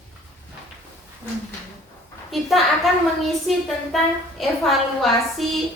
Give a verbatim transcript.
Kita akan mengisi tentang evaluasi